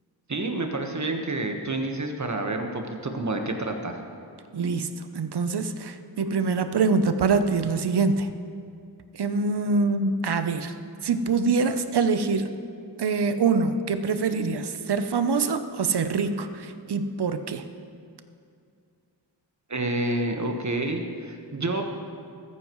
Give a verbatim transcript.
Sí, me parece bien que tú inicies para ver un poquito como de qué trata. Listo. Entonces, mi primera pregunta para ti es la siguiente. Em, a ver, si pudieras elegir eh, uno, ¿qué preferirías? ¿Ser famoso o ser rico? ¿Y por qué? Eh, ok. Yo